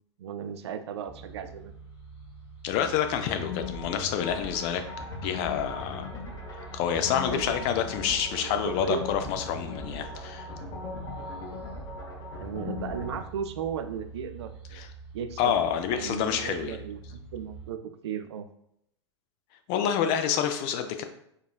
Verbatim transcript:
وانا من ساعتها بقى بشجع الزمالك. الوقت ده كان حلو، كانت المنافسه بين الاهلي والزمالك فيها قويه. صح ما اكدبش عليك، انا دلوقتي مش مش حابب الوضع الكوره في مصر عموما يعني. يعني بقى اللي معاه فلوس هو اللي بيقدر يكسب. اه اللي بيحصل ده مش حلو يعني. يكسب منطقته كتير اه والله، والاهلي صارف فلوس قد كده.